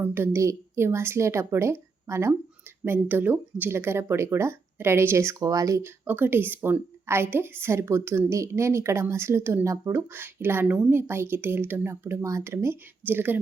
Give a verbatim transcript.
ఉంటుంది. ఇవి మసిలేటప్పుడే మనం మెంతులు జీలకర్ర పొడి కూడా రెడీ చేసుకోవాలి. ఒక టీ స్పూన్ అయితే సరిపోతుంది. నేను ఇక్కడ మసులుతున్నప్పుడు ఇలా నూనె పైకి తేలుతున్నప్పుడు మాత్రమే జీలకర్ర